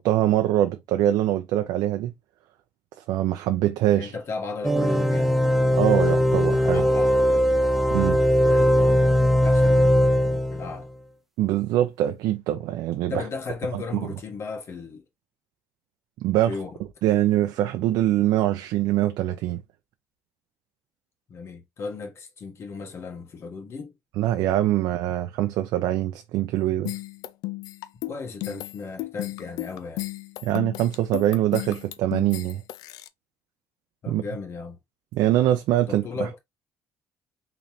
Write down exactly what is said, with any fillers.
جربتها مرة بالطريقة اللي انا قلت لك عليها دي، فما انت حبيتهاش. بتلعب عضله كل يوم يعني؟ اه يعتبر حاجة. بتلعب عضله كل يوم؟ مم. اكيد طبعا احسن من ال- من القعده. بالظبط اكيد طبعا، يعني انت بحب بتدخل كام جرام اتمرن. بروتين بقى في ال... في باخد يومك؟ يعني في حدود ال مية وعشرين ل مية وتلاتين. جميل. تقعد انك ستين كيلو مثلا في الحدود دي؟ لا يا عم، آه، خمسة وسبعين ستين كيلو ايه بس. كويس، انت مش محتاج يعني قوي يعني. يعني خمسة وسبعين وداخل في التمانين يعني. طب جامد يا عم. يعني انا انت سمعت ان بح- طولك؟